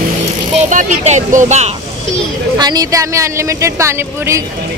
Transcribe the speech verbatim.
Boba पितायत Boba. आणि इथे आम्ही अनलिमिटेड पाणीपुरी